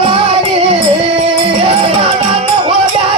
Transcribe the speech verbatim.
ಹೋಗ್ಯಾರ